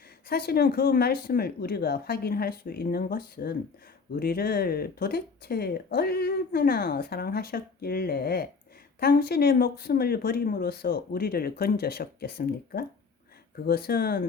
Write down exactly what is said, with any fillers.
사실은 그 말씀을 우리가 확인할 수 있는 것은 우리를 도대체 얼마나 사랑하셨길래 당신의 목숨을 버림으로써 우리를 건져셨겠습니까? 그것은